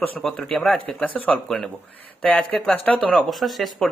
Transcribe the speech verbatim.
প্রশ্নপত্রটি আমরা আজকের ক্লাসে সলভ করে নেব। তাই আজকের ক্লাসটাও তোমরা অবশ্যই শেষ